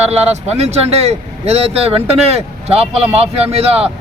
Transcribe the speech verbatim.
స్పందించండి. ఏదైతే వెంటనే చేపల మాఫియా మీద